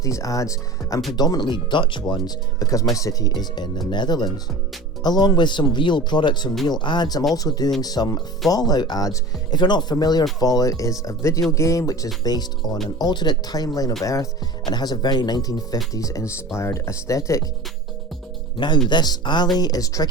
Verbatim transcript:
these ads, and predominantly Dutch ones because my city is in the Netherlands. Along with some real products and real ads, I'm also doing some Fallout ads. If you're not familiar, Fallout is a video game which is based on an alternate timeline of Earth, and it has a very nineteen fifties inspired aesthetic. Now this alley is tricky